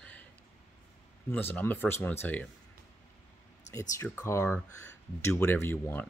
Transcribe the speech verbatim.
Listen, I'm the first one to tell you, it's your car. Do whatever you want.